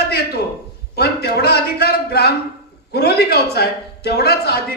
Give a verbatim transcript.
देतो, पण तेवढा अधिकार ग्राम कुरोली गावचा आहे, तेवढाच अधिकार